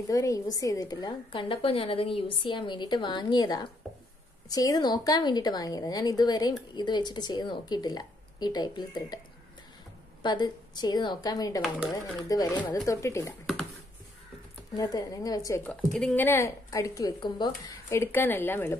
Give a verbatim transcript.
ഇതുവരെ യൂസ് ചെയ്തിട്ടില്ല. കണ്ടപ്പോൾ ഞാനത് യൂസ് ചെയ്യാൻ വേണ്ടിയിട്ട് വാങ്ങിയതാ, ചെയ്ത് നോക്കാൻ വേണ്ടിയിട്ട് വാങ്ങിയതാ. ഞാൻ ഇതുവരെയും ഇത് വെച്ചിട്ട് ചെയ്ത് നോക്കിയിട്ടില്ല ഈ ടൈപ്പിൽ ത്രെഡ്. അപ്പം അത് ചെയ്ത് നോക്കാൻ വേണ്ടിയിട്ട് വാങ്ങിയത്. ഞാൻ ഇതുവരെയും അത് തൊട്ടിട്ടില്ല. ഇതിനകത്ത് എങ്ങനെ വെച്ച് വെക്കുക. ഇതിങ്ങനെ അടുക്കി വെക്കുമ്പോൾ എടുക്കാനെല്ലാം എളുപ്പം.